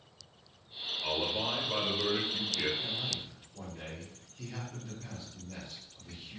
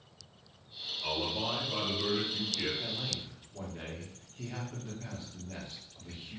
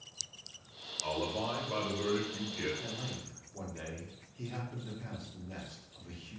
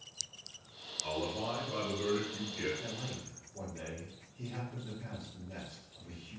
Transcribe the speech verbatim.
I'll abide by the verdict you give. At length, one day, he happened to pass the nest of a huge